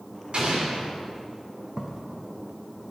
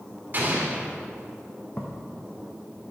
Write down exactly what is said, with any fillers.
(no speech)